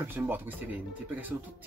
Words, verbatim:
Mi sono imbottato questi eventi perché sono tutti